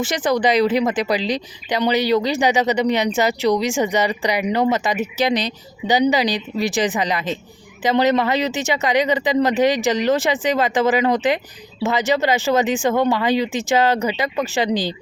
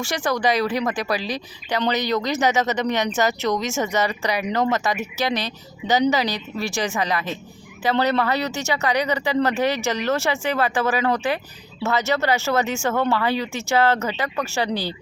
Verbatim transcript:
नऊशे चौदा एवढी मते पडली। त्यामुळे योगेश दादा कदम यांचा चोवीस हजार त्र्याण्णव मताधिक्याने दणदणीत विजय झाला आहे। त्यामुळे महायुतीच्या कार्यकर्त्यांमध्ये जल्लोषाचे वातावरण होते। भाजप राष्ट्रवादीसह महायुतीच्या घटक पक्षांनी